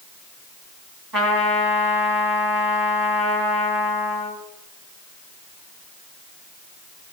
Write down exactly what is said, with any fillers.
(no speech)